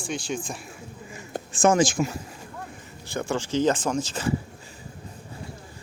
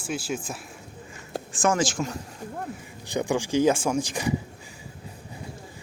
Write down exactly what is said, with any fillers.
Свічується сонечком. Ще трошки є сонечка.